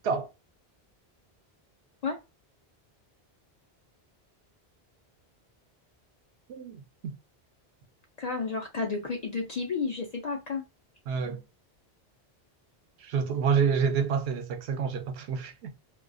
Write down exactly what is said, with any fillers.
Go. What? K, genre K de, de kiwi, je sais pas, K. Euh, je, moi, j'ai j'ai dépassé les cinq secondes, j'ai pas trouvé.